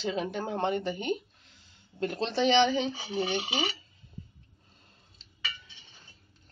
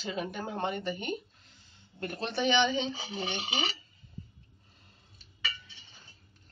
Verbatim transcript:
छह घंटे में हमारी दही बिल्कुल तैयार है। ये देखिए